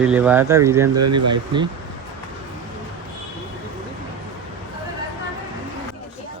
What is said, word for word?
લેવાયા હતા વિરેન્દ્રની વાઈફની.